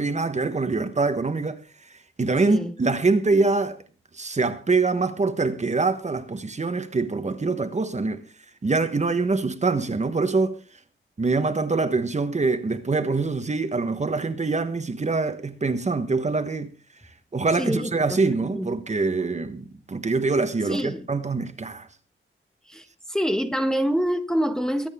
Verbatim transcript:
tiene nada que ver con la libertad económica. Y también Sí. la gente ya se apega más por terquedad a las posiciones que por cualquier otra cosa. ¿No? Ya y no hay una sustancia, ¿no? Por eso me llama tanto la atención que después de procesos así, a lo mejor la gente ya ni siquiera es pensante. Ojalá que, ojalá que Sí, suceda así, ¿no? definitivamente. Porque, porque yo te digo, las ideologías Sí, están todas mezcladas. sí, y también, eh, como tú mencionas,